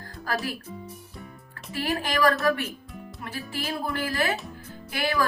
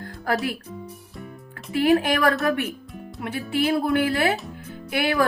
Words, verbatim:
अधिक तीन ए वर्ग बी म्हणजे तीन गुणिले ए वर्ग